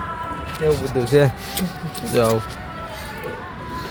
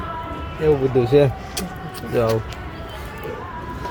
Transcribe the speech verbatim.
એવું બધું છે જાઓ